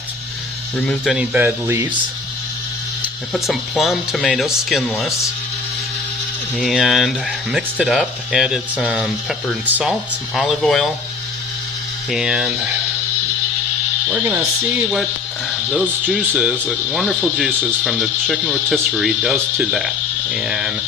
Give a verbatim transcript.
Removed any bad leaves. I put some plum tomatoes, skinless, and mixed it up. Added some pepper and salt, some olive oil, and we're gonna see what those juices, the wonderful juices from the chicken rotisserie, does to that. And